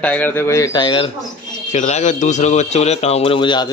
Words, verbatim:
tiger देखो, ये tiger चिढ़ रहा है कि दूसरों के बच्चों बोले कहाँ बोले मुझे हाथ